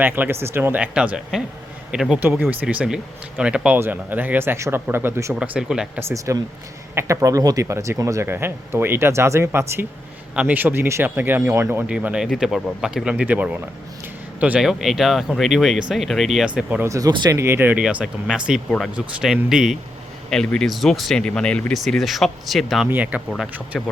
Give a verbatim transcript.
এক লাখের সিস্টেমের মধ্যে একটা যায়। হ্যাঁ, এটা ভুক্তভোগী হয়েছে রিসেন্টলি, কারণ এটা পাওয়া যায় না। দেখা গেছে একশোটা প্রোডাক্ট বা দুশো প্রোডাক্ট সেল করলে একটা সিস্টেম একটা প্রবলেম হতেই পারে যে কোনো জায়গায়। হ্যাঁ, তো এটা যা যা আমি পাচ্ছি আমি এইসব জিনিসে আপনাকে আমি অনলি মানে দিতে পারবো, বাকিগুলো আমি দিতে পারবো না। তো যাই হোক, এটা এখন রেডি হয়ে গেছে, এটা রেডি আছে। পরে হচ্ছে জুক্স টেন ডি, এটা রেডি আছে, একদম massive product জুক্স ten D LBD জুক্স ten D, মানে এলবিডি সিরিজের সবচেয়ে দামি একটা প্রোডাক্ট, সবচেয়ে